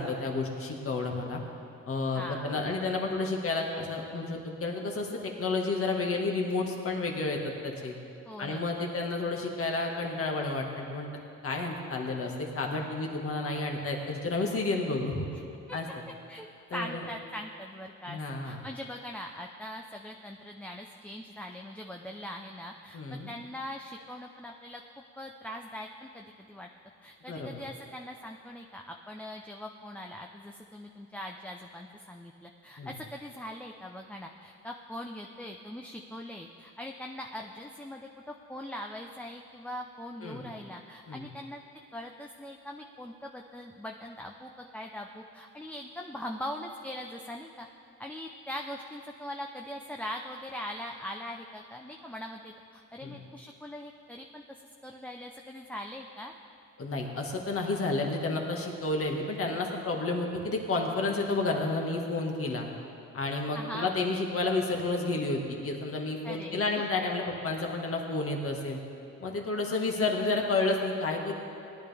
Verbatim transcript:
त्या गोष्टी शिकवणं म्हणा. अ, तर हां. त्यांना आणि त्यांना पण थोडं शिकायला असं म्हणू शकतो, कारण की कसं असतं टेक्नॉलॉजी जरा वेगळी आणि रिमोट्स पण वेगळे येतात त्याचे हो, आणि मग ते नक्कीच. त्यांना थोडं शिकायला कंटाळवाणं वाटतं आणि म्हणतात, "काय ह्यांचं चाललेलं असतं? एक साधा टीव्ही तुम्हाला नाही आणता येत, त्याच्यावर आम्ही सीरियल बघू." असं. तर सांगतात, सांगतात बरं का असं. हां, हां. म्हणजे बघा ना, आता सगळं तंत्रज्ञानच चेंज झाले म्हणजे बदललं आहे ना, मग हं. त्यांना शिकवणं पण आपल्याला खूप त्रासदायक पण कधी-कधी वाटतं. कधी-कधी बरोबर. असं त्यांना सांगतो नाही का, आपण अ, जेव्हा फोन आला, आता जसं तुम्ही तुमच्या आजी-आजोबांचं सांगितलं, असं हं. कधी झालंय का बघा ना, का फोन येतोय, तुम्ही शिकवले आणि त्यांना अर्जन्सीमध्ये कुठं फोन लावायचा आहे किंवा फोन येऊ हं. राहिला आणि हं. त्यांना ते कळतच नाही का मी कोणतं बटन बटन दाबू का काय दाबू? आणि एकदम भांबावूनच गेला जसा नाही का आणि त्या गोष्टींचा तुम्हाला कधी असा राग वगैरे आला आला आहे का का नाही का मनामध्ये येतं, "अरे, मी हं. इतकं शिकवलं हे तरी पण तसंच करून राहिले." असं कधी झालंय का? नाही, असं तर नाही झालंय. म्हणजे त्यांना आता शिकवलंय मी. पण त्यांना असा प्रॉब्लेम होतो, की ते कॉन्फरन्स येतो बघा, समजा मी फोन केला आणि मग हां, त्यांना हां. ते मी शिकवायला विसरूनच गेली होती, की समजा मी फोन केला आणि अरे! मग त्या टाईमला पप्पांचा पण त्यांना फोन येत असेल. मग ते थोडंसं विसरले, त्यांना कळलंच नाही काय